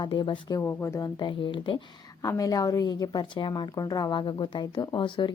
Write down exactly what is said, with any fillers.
ಅದೇ ಬಸ್ಗೆ ಹೋಗೋದು ಅಂತ ಹೇಳಿದೆ. ಆಮೇಲೆ ಅವರು ಹೀಗೆ ಪರಿಚಯ ಮಾಡಿಕೊಂಡ್ರು. ಆವಾಗ ಗೊತ್ತಾಯಿತು ಹೊಸೂರಿಗೆ